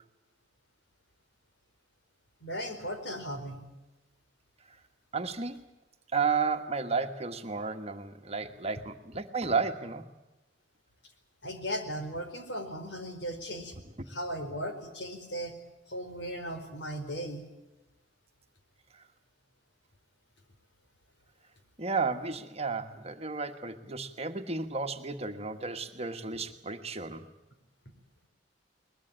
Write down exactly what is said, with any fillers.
Very important hobby. Honestly, uh, my life feels more nung, like like like my life, you know. I get that working from home hasn't just changed how I work, it changed the whole rhythm of my day. Yeah, busy. Yeah, that- you're right for it. Because everything flows better. You know, there's there's less friction.